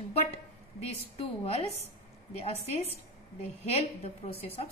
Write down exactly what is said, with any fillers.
But these tools, they assist, they help the process of